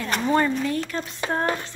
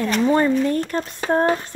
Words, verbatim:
and more makeup stuff.